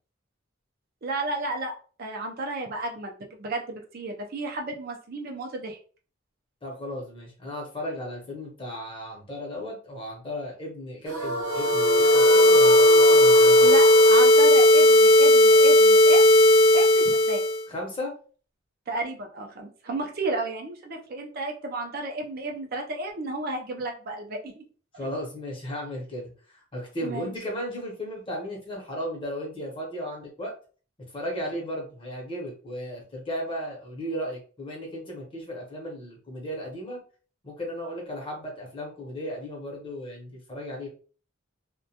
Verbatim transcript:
لا لا لا لا آه، عنترة هيبقى اجمد بك- بجد بكتير، ده في حبة ممثلين بيموتوا ضحك. طب خلاص ماشي، انا هتفرج على الفيلم بتاع عنترة دوت. هو عنترة ابن كام ابن ابن ابن ابن ولا اكتر من ثلاثة؟ لا، عنترة ابن ابن ابن ابن ابن شداد. خمسة. تقريبا اه خمسة، هم كتير قوي يعني، مش هتفرق، انت اكتب عنترة ابن ابن ثلاثة ابن، هو هيجيب لك بقى الباقي. خلاص ماشي، هعمل كده، هكتبه. وانت ماشي. كمان شوف الفيلم بتاع مين فينا الحرامي ده، لو انت فاضية وعندك وقت اتفرجي عليه برضه، هيعجبك. وترجعي بقى قولي لي رأيك، بما انك انت مالكيش في الافلام الكوميدية القديمة، ممكن انا اقول لك على حبة افلام كوميدية قديمة برضه، انت تتفرجي عليهم.